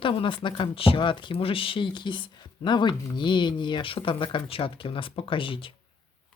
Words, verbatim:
там у нас на Камчатці? Може ще якісь наводнення? Що там на Камчатці у нас? Покажіть.